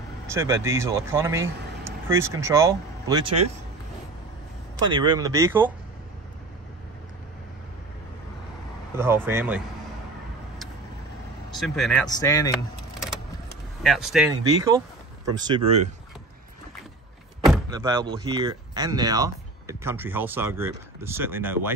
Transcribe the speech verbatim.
Turbo diesel economy, cruise control, Bluetooth, plenty of room in the vehicle for the whole family. Simply an outstanding, outstanding vehicle from Subaru. And available here and now at Country Wholesale Group. There's certainly no wait.